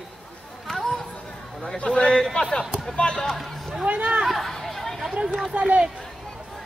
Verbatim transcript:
¡Hola, que sube! ¿Qué pasa? ¡Qué pasa! ¡Muy buena! La próxima sale.